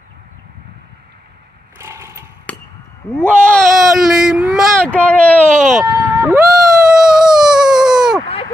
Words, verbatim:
Holy mackerel! Woo!